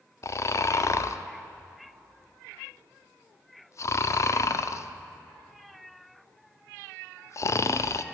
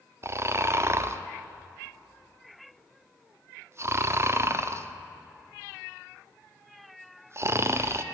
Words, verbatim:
(no speech)